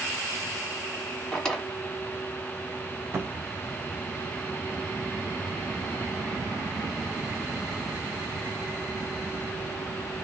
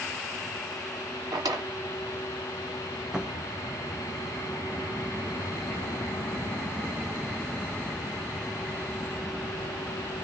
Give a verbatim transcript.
(no speech)